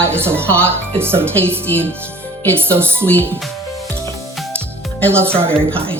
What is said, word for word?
It's so hot, it's so tasty, it's so sweet. I love strawberry pie.